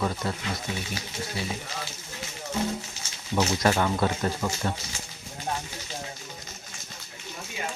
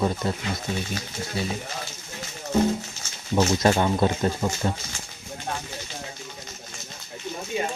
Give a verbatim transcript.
करतात मस्तपैकी असलेले बघूचा काम करतात फक्त.